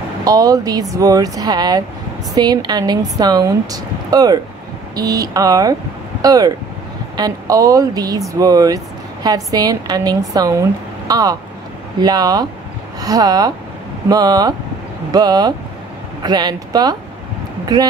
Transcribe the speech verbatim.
All these words have same ending sound er, E R, er, and all these words have same ending sound a, la, ha, ma, ba, grandpa, grand